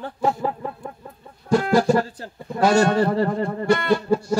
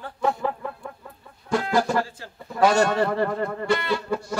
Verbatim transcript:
বুঝেছেন?